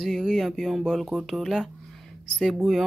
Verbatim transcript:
et puis on bol koto là, c'est bouillon